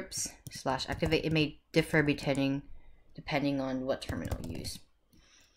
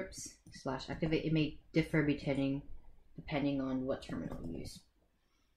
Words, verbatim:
slash activate. It may differ depending depending on what terminal you use.